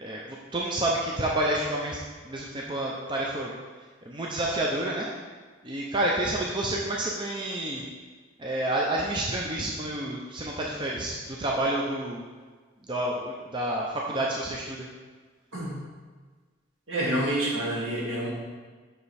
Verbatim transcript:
É, todo mundo sabe que trabalhar junto ao mesmo tempo é uma tarefa muito desafiadora, né? E, cara, eu queria saber de você como é que você vem é, administrando isso quando você não está de férias, do trabalho ou do, da, da faculdade que você estuda. É, realmente, cara, é, é um,